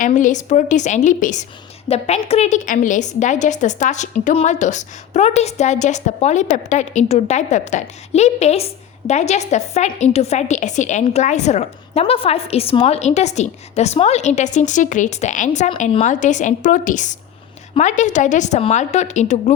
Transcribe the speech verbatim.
amylase, protease, and lipase. The pancreatic amylase digests the starch into maltose. Protease digests the polypeptide into dipeptide. Lipase digests the fat into fatty acid and glycerol. Number five is small intestine. The small intestine secretes the enzyme and maltase and protease. Maltase digests the maltose into glucose